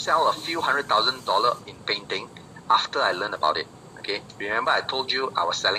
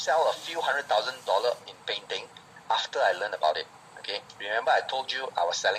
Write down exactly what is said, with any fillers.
sell a few hundred thousand dollars in painting after I learned about it. Okay, remember I told you I was selling